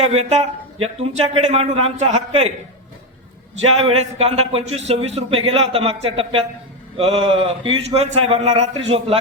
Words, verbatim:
व्यथा या तुमच्याकडे मांडून आमचा हक्क आहे. ज्या वेळेस कांदा पंचवीस सव्वीस रुपये गेला होता मागच्या टप्प्यात, पियुष गोयल साहेबांना रात्री झोप लागली.